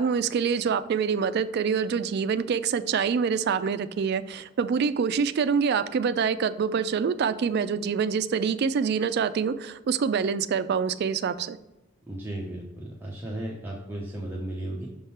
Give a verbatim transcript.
हूँ इसके लिए जो आपने मेरी मदद करी और जो जीवन की एक सच्चाई मेरे सामने रखी है। मैं पूरी कोशिश करूँगी आपके बताए कदमों पर चलूँ ताकि मैं जो जीवन जिस तरीके से जीना चाहती हूँ उसको बैलेंस कर पाऊँ उसके हिसाब से। जी, बिल्कुल। आशा है आपको इससे मदद मिली होगी।